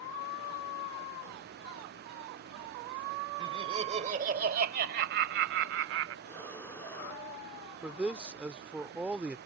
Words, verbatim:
For this, as for all the